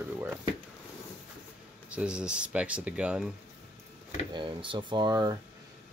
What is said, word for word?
everywhere. So this is the specs of the gun, and so far